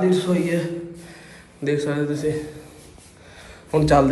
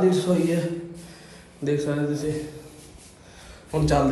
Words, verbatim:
रसोई है देख सकते तुसीं। हुण चलदे